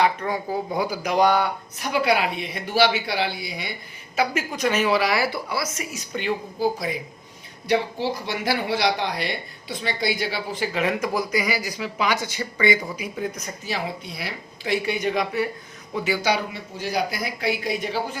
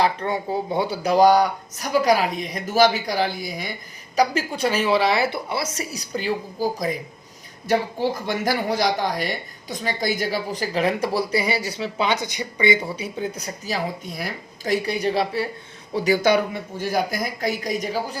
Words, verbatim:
डॉक्टरों को बहुत दवा सब करा लिए हैं, दुआ भी करा लिए हैं, तब भी कुछ नहीं हो रहा है, तो अवश्य इस प्रयोग को करें। जब कोख बंधन हो जाता है तो उसमें कई जगह पर उसे गढ़ंत बोलते हैं, जिसमें पांच छह प्रेत होती हैं, प्रेत शक्तियाँ होती हैं। कई कई जगह पे वो देवता रूप में पूजे जाते हैं, कई कई जगह उसे